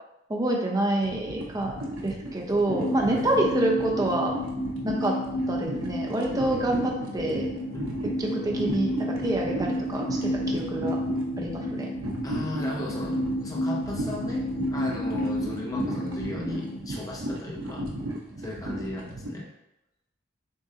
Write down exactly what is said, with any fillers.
覚えてないかですけど、まあ、寝たりすることはなかったですね。割と頑張って積極的になんか手挙げたりとかしてた記憶がありますね。ああ、なるほど。その、その活発さをね、あの、そのうまくその授業に昇華してたというか、そういう感じなんですね。